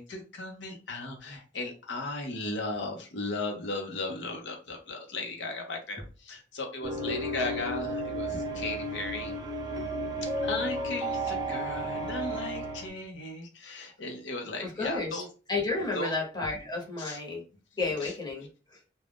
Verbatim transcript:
coming out, and I love, love, love, love, love, love, love, love Lady Gaga back then. So it was Lady Gaga, it was Katy Perry. I kissed a girl and I like it. It, it was like, Of yeah, course. those, I do remember those, that part of my gay awakening.